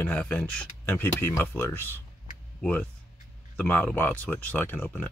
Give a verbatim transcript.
and a half inch M P P mufflers with the mild wild switch so I can open it.